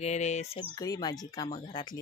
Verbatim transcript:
वगैरे सगळी माझी कामं घरातली